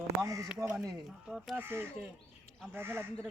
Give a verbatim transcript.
মামু কিছু কবা নি তো আছে আমরা খেলা কিন্তু